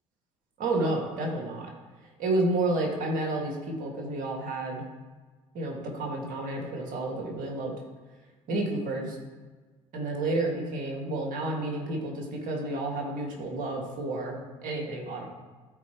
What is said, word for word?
Oh, no, definitely not. It was more like I met all these people 'cause we all had, you know, the common denominator between us all was that we really loved Mini Coopers, and then later it became, well, now I'm meeting people just because we all have a mutual love for anything auto